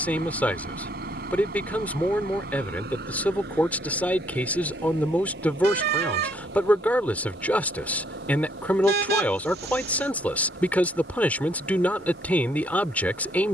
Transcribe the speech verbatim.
same assizes, but it becomes more and more evident that the civil courts decide cases on the most diverse grounds, but regardless of justice, and that criminal trials are quite senseless because the punishments do not attain the objects aimed